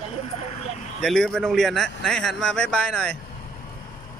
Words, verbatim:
อย่าลืมไปโรงเรียนนะอย่าลืมไปโรงเรียนนะไหนหันมาบ๊ายบายหน่อย